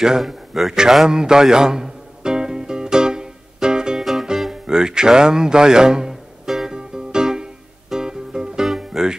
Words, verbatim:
Gel möhkem dayan, möhkem dayan, möhkem